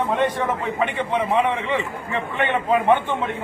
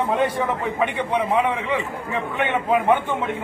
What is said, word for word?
மலேசியாவில் போய் படிக்க போற மாணவர்கள் இங்க பிள்ளைகளை மருத்துவம் படிக்கணும்.